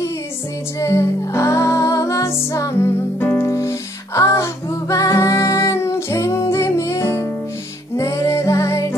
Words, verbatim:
Gizlice ağlasam, ah bu ben kendimi nerelerde